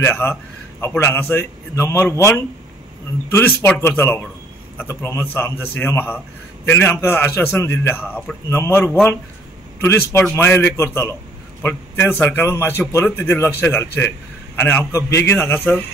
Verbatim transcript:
आपण हांगासर number one tourist spot करतलो म्हणून आता प्रमोद सावंत जे सीएम आहा तेणे आमकां आश्वासन दिल्लें आहा आपण नंबर वन टुरिस्ट स्पॉट मयेर एक करतलो पण ते सरकारान मातशें परत तेजेर लक्ष घालचें आनी आमकां बेगीन हांगासर